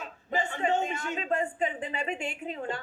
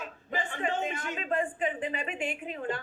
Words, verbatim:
बस कर दे, बस कर दे, मैं भी देख रही हूँ ना।